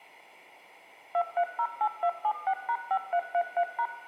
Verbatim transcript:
(no speech)